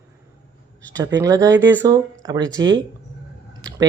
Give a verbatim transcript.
Stuffing લગાવી દઈશું. આપણે જે